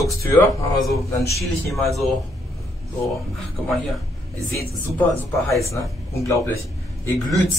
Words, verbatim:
Tür. Also dann schiele ich hier mal so, so, ach, guck mal hier. Ihr seht, super, super heiß, ne? Unglaublich. Ihr glüht.